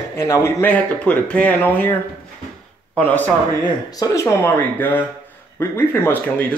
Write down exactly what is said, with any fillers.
And now we may have to put a pan on here. Oh no, it's already in. So this room already done. We, we pretty much can leave this.